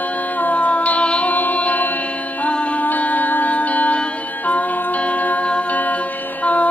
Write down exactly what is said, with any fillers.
(no speech)